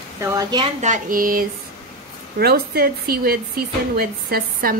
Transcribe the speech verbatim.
So again, that is roasted seaweed seasoned with sesame